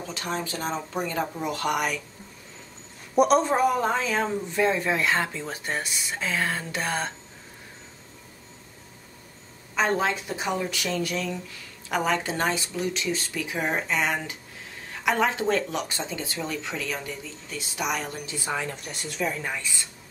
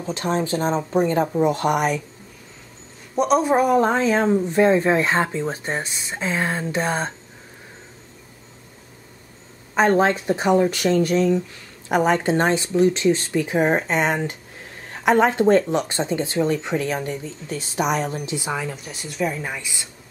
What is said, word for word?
couple times and I don't bring it up real high. Well, overall, I am very, very happy with this, and uh, I like the color changing. I like the nice Bluetooth speaker, and I like the way it looks. I think it's really pretty on the, the, the style and design of this. It's very nice.